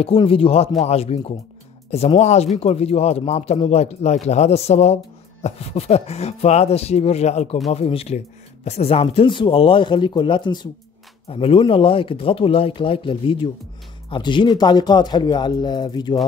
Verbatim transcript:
يكون الفيديوهات مو عاجبينكم. اذا مو عاجبينكم الفيديوهات وما عم تعملوا لايك لهذا السبب فهذا الشيء بيرجع لكم، ما في مشكله. بس اذا عم تنسوا الله يخليكم لا تنسوا اعملوا لنا لايك، اضغطوا لايك لايك للفيديو. عم تجيني تعليقات حلوه على الفيديوهات.